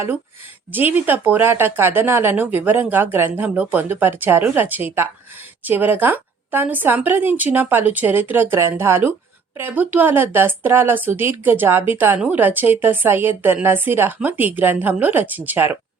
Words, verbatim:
జీవిత పోరాట కథనాలను వివరంగా గ్రంథంలో పొందుపరిచారు రచయిత. చివరగా తాను సంప్రదించిన పలు చరిత్ర గ్రంథాలు, ప్రభుత్వాల దస్త్రాల సుదీర్ఘ జాబితాను రచయిత సయ్యద్ నసీర్ అహ్మద్ ఈ గ్రంథంలో రచించారు.